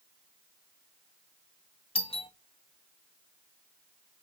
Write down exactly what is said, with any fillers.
(no speech)